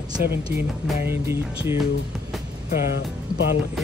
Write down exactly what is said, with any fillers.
seventeen ninety-two uh, bottle